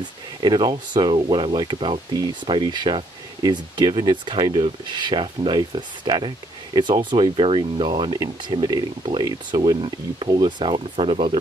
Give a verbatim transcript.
And it also, what I like about the Spidey Chef is, given its kind of chef knife aesthetic, it's also a very non-intimidating blade. So when you pull this out in front of other